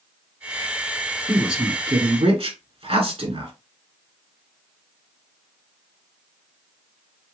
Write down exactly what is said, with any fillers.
He wasn't getting rich fast enough.